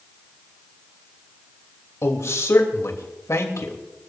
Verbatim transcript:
Oh, certainly, thank you.